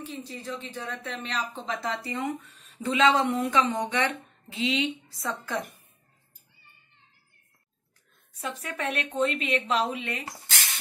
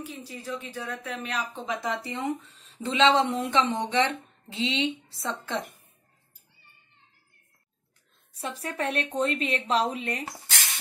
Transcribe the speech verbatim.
किन चीजों की जरूरत है मैं आपको बताती हूँ। धुला व मूंग का मोगर, घी, शक्कर। सबसे पहले कोई भी एक बाउल लें,